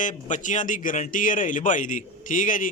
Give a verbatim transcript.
ਬੱਚਿਆਂ ਦੀ ਗਾਰੰਟੀ ਹੈ ਰੇਲ ਭਾਈ ਦੀ, ਠੀਕ ਹੈ ਜੀ।